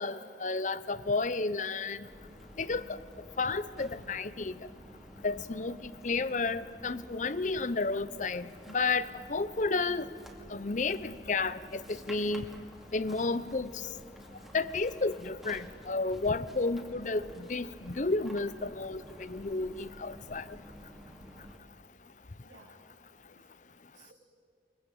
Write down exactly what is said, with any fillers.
uh, lots of oil, and they cook fast with high heat. That smoky flavor comes only on the roadside, but home food is uh, made with care, especially when mom cooks. The taste is different. Uh, what home food is- dish do you miss the most when you eat outside?